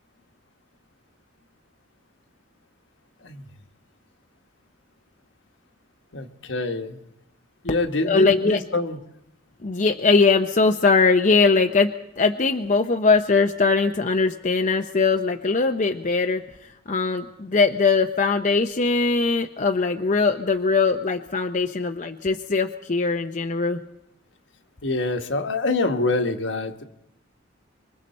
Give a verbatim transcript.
Okay. Yeah, thi- So thi- like yeah, this song. yeah, uh, yeah. I'm so sorry. Yeah, like I, I think both of us are starting to understand ourselves like a little bit better. Um, that the foundation of like real, the real like foundation of like just self care in general. Yeah, so I I am really glad